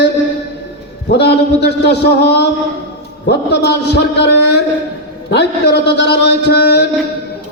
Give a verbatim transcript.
প্রধান উপদেষ্টা সহ বর্তমান সরকারের দায়িত্বরত যারা রয়েছেন